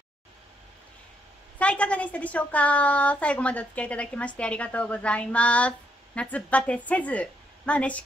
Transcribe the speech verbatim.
さあ、いかがでしたでしょうか。最後までお付き合いいただきましてありがとうございます。夏バテせず、まあね、し